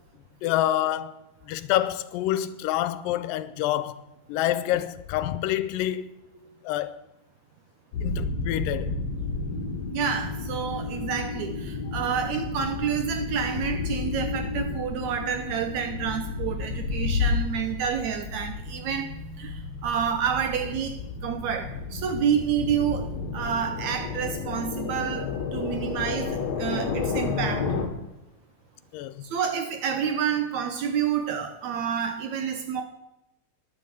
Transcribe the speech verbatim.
uh, disturb schools, transport, and jobs. Life gets completely uh, interpreted. Yeah, so exactly. Uh, in conclusion, climate change affect food, water, health, and transport, education, mental health, and even uh, our daily comfort. So we need you uh, act responsible to minimize uh, its impact. Yes. So if everyone contribute, uh, even a small